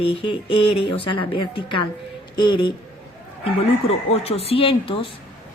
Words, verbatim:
eje R, o sea, la vertical R, involucro ochocientos